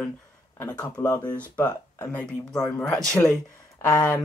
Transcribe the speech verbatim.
and a couple others, but uh, maybe Roma actually. Um,